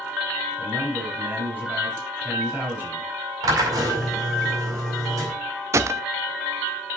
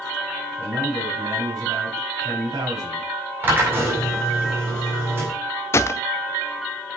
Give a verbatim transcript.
The number of men was about ten thousand.